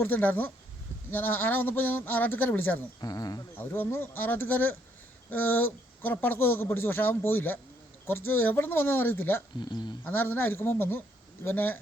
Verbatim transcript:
കൊടുത്തിട്ടുണ്ടായിരുന്നു. ഞാൻ ആന വന്നപ്പോൾ ഞാൻ ആറാട്ടുകാരെ വിളിച്ചായിരുന്നു. അവർ വന്നു. ആറാട്ടുകാർ കുറെ പടക്കമൊക്കെ പിടിച്ചു. പക്ഷെ അവൻ പോയില്ല. കുറച്ച് എവിടെ നിന്ന് വന്നതെന്ന് അറിയത്തില്ല. അന്നേരം തന്നെ അരിക്കുമ്പം വന്നു. ഇവനെ